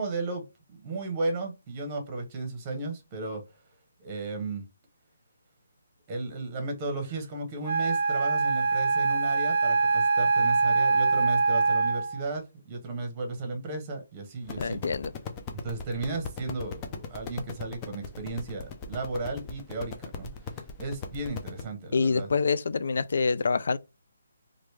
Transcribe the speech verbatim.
modelo muy bueno y yo no aproveché en esos años, pero eh, el, el, la metodología es como que un mes trabajas en la empresa en un área para capacitarte en esa área y otro mes te vas a la universidad y otro mes vuelves a la empresa y así y así. Entiendo. Entonces terminas siendo alguien que sale con experiencia laboral y teórica, ¿no? Es bien interesante. ¿Y verdad? Después de eso terminaste trabajando?